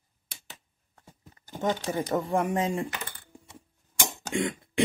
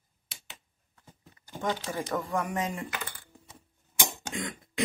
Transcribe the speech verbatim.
Patterit on vaan mennyt